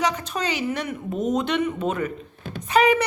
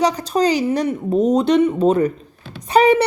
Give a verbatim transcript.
처해 있는 모든 뭐를 삶의